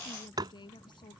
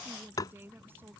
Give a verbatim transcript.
see the other day that was sold